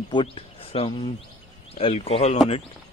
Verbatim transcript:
Put some alcohol on it